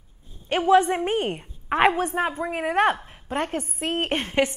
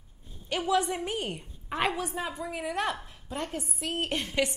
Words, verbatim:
It wasn't me. I was not bringing it up, but I could see in his